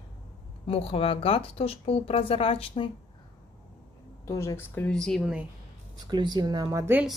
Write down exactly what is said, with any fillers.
Моховый агат тоже полупрозрачный. Тоже эксклюзивный, эксклюзивная модель.